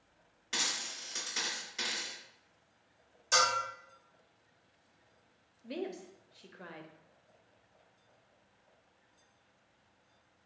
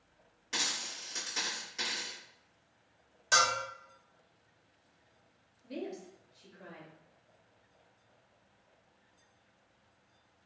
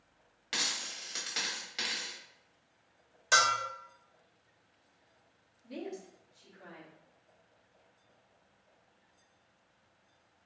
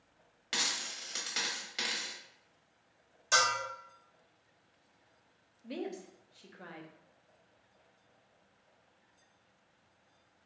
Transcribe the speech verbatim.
"Bibbs!" she cried.